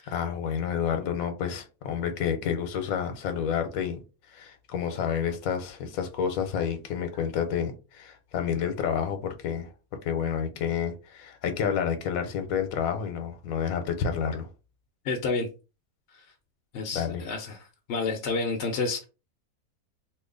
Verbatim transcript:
Ah, bueno, Eduardo, no, pues, hombre, qué, qué gusto sa- saludarte y como saber estas, estas cosas ahí que me cuentas de también del trabajo, porque, porque bueno, hay que, hay que hablar, hay que hablar siempre del trabajo y no, no dejar de charlarlo. Está bien. Es, Dale. es- vale, está bien. Entonces.